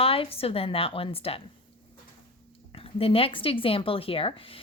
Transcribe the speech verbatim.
five, so then that one's done. The next example here